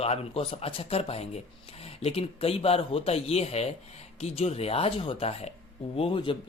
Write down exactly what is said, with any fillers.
तो आप इनको सब अच्छा कर पाएंगे। लेकिन कई बार होता ये है कि जो रियाज होता है वो जब